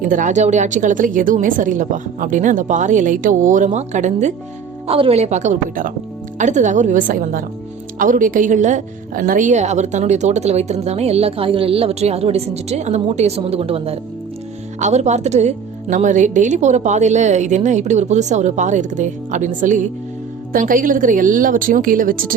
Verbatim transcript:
இந்த ராஜாவுடைய ஆட்சி காலத்தில் எதுவுமே சரியில்லைப்பா அப்படின்னு அந்த பாறையை லைட்டாக ஓரமாக கடந்து அவர் வேலையை பார்க்க அவர் போயிட்டாராம். அடுத்ததாக ஒரு விவசாயி வந்தாராம். அவருடைய கைகளில் நிறைய அவர் தன்னுடைய தோட்டத்தில் வைத்திருந்தானே எல்லா காய்கள் எல்லாவற்றையும் அறுவடை செஞ்சுட்டு அந்த மூட்டையை சுமந்து கொண்டு வந்தார். அவர் பார்த்துட்டு, நம்ம டெய்லி போகிற பாதையில் இது என்ன இப்படி ஒரு புதுசாக ஒரு பாறை இருக்குதே அப்படின்னு சொல்லி தன் கையில் இருக்கிற எல்லாவற்றையும் கீழே வச்சுட்டு